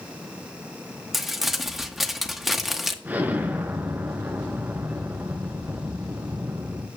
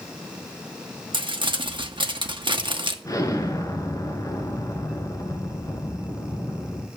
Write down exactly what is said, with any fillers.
(no speech)